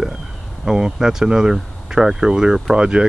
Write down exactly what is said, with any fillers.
that. Oh, that's another tractor over there, project.